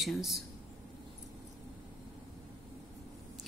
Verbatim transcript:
questions.